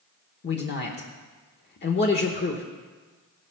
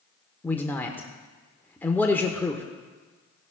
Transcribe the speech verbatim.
We deny it. And what is your proof?